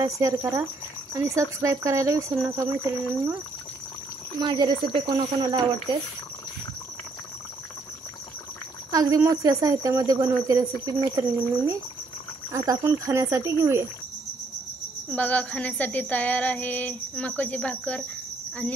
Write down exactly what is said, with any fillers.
Share करा आणि subscribe करायला विसरू नका मैत्रिणींनो. माझ्या रेसिपी कोणाकोणाला आवडते. अगदी मोजक्या साहित्यामध्ये बनवते रेसिपी मैत्रिणींनो मी. आता आपण खाण्यासाठी घेऊया. बघा खाण्यासाठी तयार आहे मकाची भाकर.